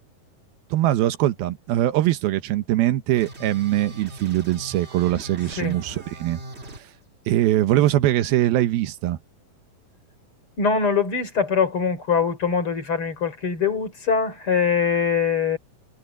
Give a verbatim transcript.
Tommaso, ascolta, eh, ho visto recentemente M, il figlio del secolo, la serie su Sì. Mussolini, e volevo sapere se l'hai vista. No, non l'ho vista, però comunque ho avuto modo di farmi qualche ideuzza. E